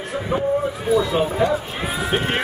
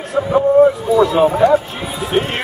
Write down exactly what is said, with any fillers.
Some noise for some F G C U.